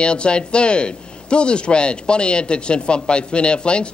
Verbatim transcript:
outside third. Through the stretch, Bunny Antics in front by three and a half lengths.